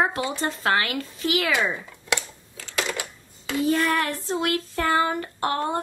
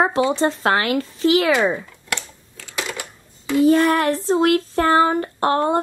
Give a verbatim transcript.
purple to find fear. Yes, we found all of